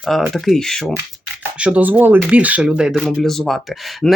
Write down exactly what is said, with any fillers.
такий, що, що дозволить більше людей демобілізувати.